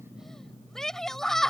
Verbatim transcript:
Leave me alone!